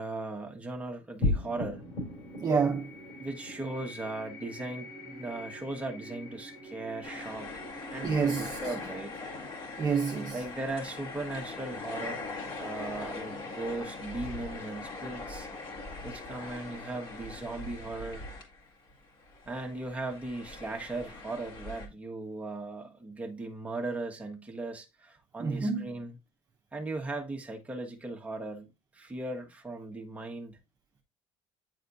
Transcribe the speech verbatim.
uh, genre, the horror, Yeah, which shows are designed uh, shows are designed to scare, shock, and yes, disturb, right? yes, yes. Like there are supernatural horror, uh, like ghosts, demons, and spirits, which come, and you have the zombie horror, and you have the slasher horror where you uh, get the murderers and killers on the Mm-hmm. screen, and you have the psychological horror, fear from the mind,